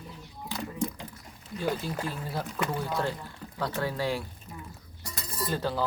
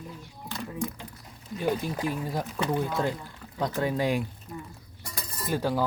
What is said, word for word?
เยอะจริงๆนะครับกระดุยเกรดปลาเกรนเองหรือตะงอ